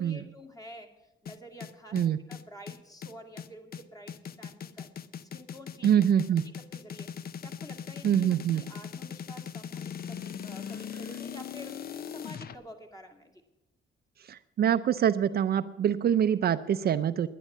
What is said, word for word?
वे हुँ, to है नज़रिया खास हुँ। करके ना ब्राइड्स और या फिर उनके ब्राइड की फैमिली का स्किन टोन चेंज हुँ, हुँ, करने का हुँ। मेकअप के ज़रिए, क्या आपको लगता है हुँ, कि हुँ, उनकी हुँ। आत्मविश्वास कम होने की कमी अ, कमी की वज़ह से या फिर सामाजिक दबाव के कारण है? जी। मैं आपको सच बताऊँ, आप बिल्कुल मेरी बात पे सहमत हो